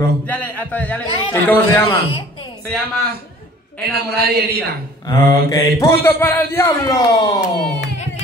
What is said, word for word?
Ya le, hasta, ya le ¿Y cómo se llama? Este. Se llama Enamorada y Herida. Ok, punto para el diablo.